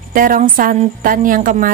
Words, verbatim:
terong santan yang kemarin